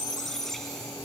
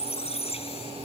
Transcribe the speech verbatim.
(no speech)